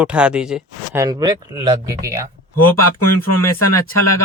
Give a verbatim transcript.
उठा दीजिए। Hand brake लग गया। होप आपको इन्फॉर्मेशन अच्छा लगा।